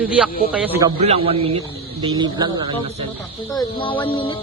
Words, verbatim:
Hindi ako, kaya si Gabriel ang one minute daily vlog na rin na sir. Mga one minute.